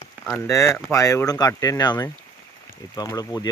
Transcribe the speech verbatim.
എൻ്റെ പഴയ വീടും കട്ട തന്നെയാണ്. ഇപ്പം നമ്മൾ പുതിയ